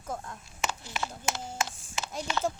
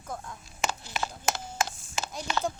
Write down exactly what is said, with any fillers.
ko ah. Dito. Yes. Ay, dito